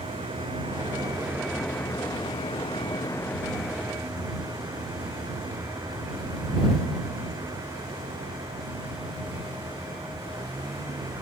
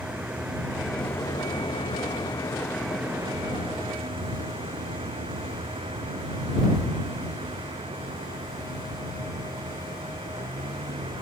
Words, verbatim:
(no speech)